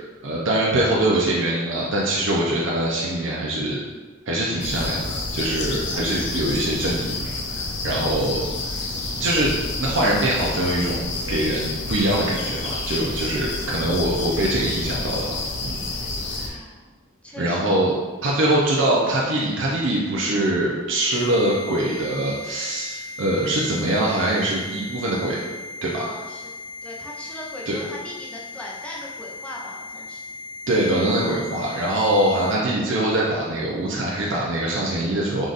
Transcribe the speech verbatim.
呃，当然背后都有一些原因了，但其实我觉得他心里面还是还是挺善良的，就是还是有一些正义，然后就是那坏人变好，总有一种给人不一样的感觉嘛，就就是可能我我被这个影响到了。然后他最后知道他弟弟，他弟弟不是吃了鬼的，呃，是怎么样？好像也是一部分的鬼，对吧？是，对他吃了鬼之后，他弟弟能短暂的鬼化吧，好像是。对，短暂的鬼化，然后好像他弟弟最后在打那个五彩还是打那个上弦一的时候。